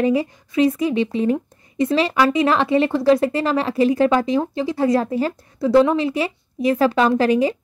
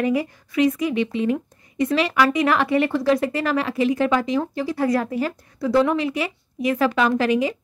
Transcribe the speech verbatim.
करेंगे फ्रीज की deep cleaning. इसमें आंटी ना अकेले खुद कर सकते हैं, ना मैं अकेली कर पाती हूँ क्योंकि थक जाते हैं, तो दोनों मिलके ये सब काम करेंगे।